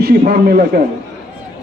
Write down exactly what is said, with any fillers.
কৃষি ফার্ম এলাকায়